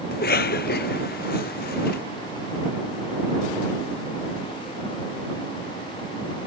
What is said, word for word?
(no speech)